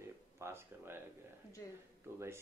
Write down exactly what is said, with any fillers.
पास करवाया गया है। तो वैसे